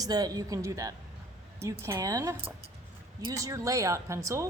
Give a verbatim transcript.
that you can do that. You can use your layout pencil